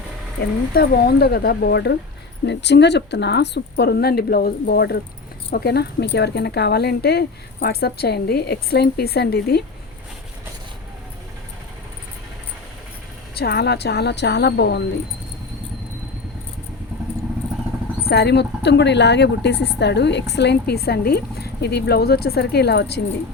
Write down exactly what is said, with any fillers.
ఎంత బాగుందో కదా బార్డర్, నిజంగా చెప్తున్నా సూపర్ ఉందండి బ్లౌజ్ బార్డర్. ఓకేనా, మీకు ఎవరికైనా కావాలంటే వాట్సాప్ చేయండి. ఎక్సలెంట్ పీస్ అండి ఇది, చాలా చాలా చాలా బాగుంది. శారీ మొత్తం కూడా ఇలాగే బుట్టీస్ ఇస్తాడు. ఎక్సలెంట్ పీస్ అండి ఇది. బ్లౌజ్ వచ్చేసరికి ఇలా వచ్చింది.